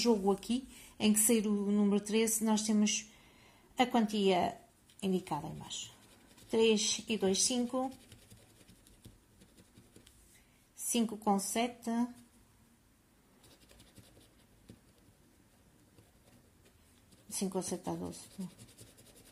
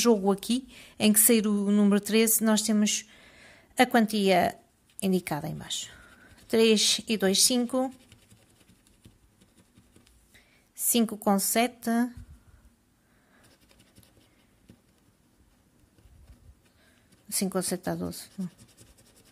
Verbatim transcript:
jogo aqui, em que sair o número treze, nós temos a quantia indicada em baixo. três e dois, cinco. cinco com sete. cinco com sete dá doze.